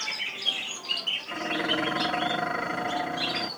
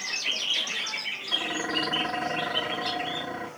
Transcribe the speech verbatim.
(no speech)